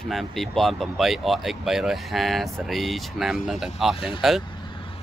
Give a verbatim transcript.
nam pi pon bầm bay o x bay rồi ha seri nam nâng tầng o chẳng tới